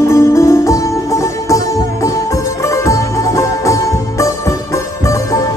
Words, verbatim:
(no speech)